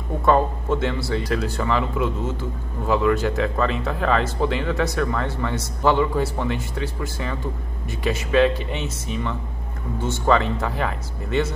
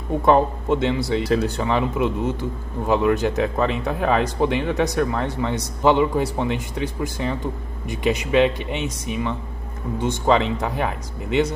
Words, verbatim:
o qual podemos aí selecionar um produto no valor de até quarenta reais, podendo até ser mais, mas o valor correspondente a três por cento de cashback é em cima dos quarenta reais, beleza?